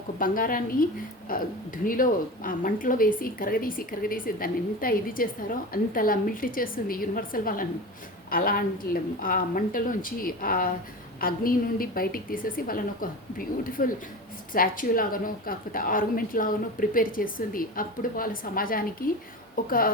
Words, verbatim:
ఒక బంగారాన్ని ధునిలో మంటలో వేసి కరగదీసి కరగదీసి దాన్ని ఎంత ఇది చేస్తారో అంతలా మిల్ట్ చేస్తుంది యూనివర్సల్ వాళ్ళను. అలాంటి ఆ మంటలోంచి ఆ అగ్ని నుండి బయటికి తీసేసి వాళ్ళని ఒక బ్యూటిఫుల్ స్టాచ్యూ లాగానో కాకపోతే ఆర్గ్యుమెంట్ లాగానో ప్రిపేర్ చేస్తుంది. అప్పుడు వాళ్ళ సమాజానికి ఒక